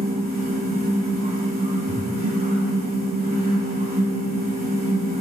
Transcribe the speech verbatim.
(no speech)